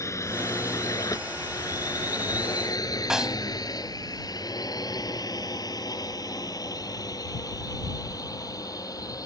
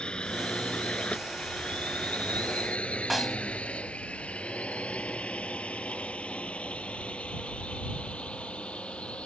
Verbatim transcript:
(no speech)